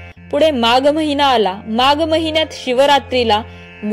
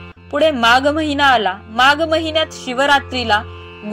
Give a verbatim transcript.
पुढे माघ महिना आला. माघ महिन्यात शिवरात्रीला